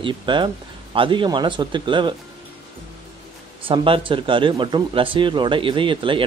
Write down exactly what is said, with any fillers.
இப்போ அதிகமான சொத்துக்களை சம்பாரிச்சிருக்காரு மற்றும் ரசிகர்களோட இதயத்தில்